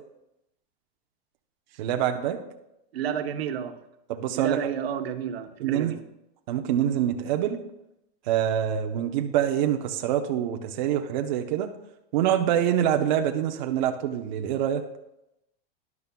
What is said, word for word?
اللعبة عجباك؟ اللعبة جميلة اه طب بص اقول لك اللعبة اه جميلة، فكرة ننزل جميلة. احنا ممكن ننزل نتقابل، آه ونجيب بقى ايه مكسرات وتسالي وحاجات زي كده، ونقعد بقى ايه نلعب اللعبة دي، نسهر نلعب طول الليل، ايه رأيك؟